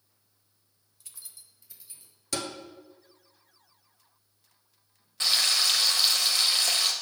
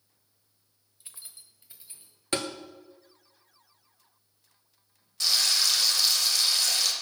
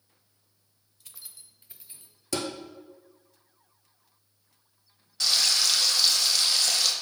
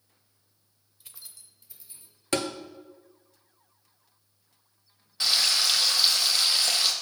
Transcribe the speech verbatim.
(no speech)